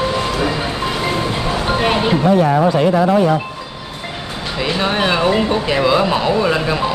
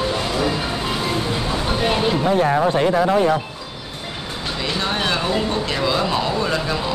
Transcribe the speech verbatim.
Nói già bác sĩ ta có nói gì không? Thì nói uống thuốc vài bữa mổ lên ca mổ